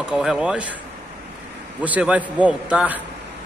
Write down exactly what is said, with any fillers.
Colocar o relógio. Você vai voltar